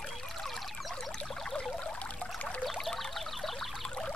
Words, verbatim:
(no speech)